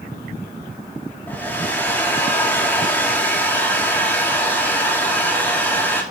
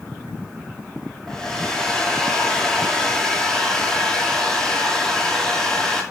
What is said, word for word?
(no speech)